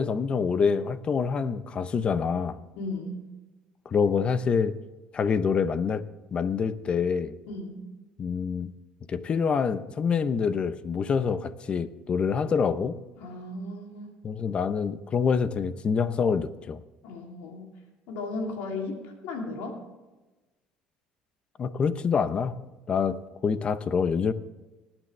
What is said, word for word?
그래서 엄청 오래 활동을 한 가수잖아. 음, 그러고 사실 자기 노래 만날, 만들 때, 음, 음, 이렇게 필요한 선배님들을 이렇게 모셔서 같이 노래를 하더라고. 아, 그래서 나는 그런 거에서 되게 진정성을 느껴. 어, 너는 거의 힙합만 들어? 아, 그렇지도 않아. 나 거의 다 들어. 요즘